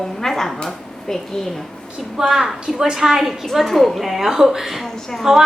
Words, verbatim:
น่าจะอ่านว่าเฟกกี้เนาะคิดว่าคิดว่าใช่คิดว่าถูกแล้วใช่ใช่เพราะว่า